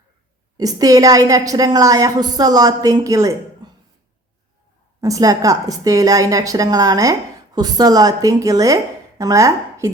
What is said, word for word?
ഇസ്തിലായിൻ്റെ അക്ഷരങ്ങളായ ഹുസ്സലാത്തിൻ കിള് മനസ്സിലാക്കുക. ഇസ്തിലായിൻ്റെ അക്ഷരങ്ങളാണ് ഹുസ്സലാത്തിൻ കിള്. നമ്മളെ